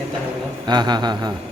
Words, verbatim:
ಹಾಂ ಹಾಂ ಹಾಂ ಹಾಂ